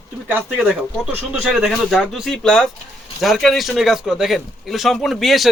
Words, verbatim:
তুমি কাছ থেকে দেখাও কত সুন্দর শাড়ি দেখেন, জারদুসি প্লাস জারকানি স্টোনের কাজ করা, দেখেন এগুলো সম্পূর্ণ বিয়ে